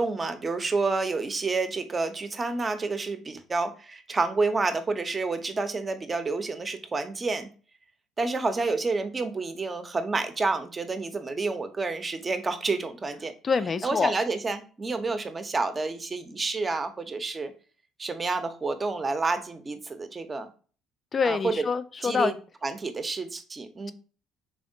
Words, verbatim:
动嘛，比如说有一些这个聚餐呐，这个是比较常规化的，或者是我知道现在比较流行的是团建。但是好像有些人并不一定很买账，觉得你怎么利用我个人时间搞这种团建。对，没那我想错。了解一下，你有没有什么小的一些仪式啊，或者是什么样的活动来拉近彼此的这个啊，对，你或者说说到激励团体的士气？嗯。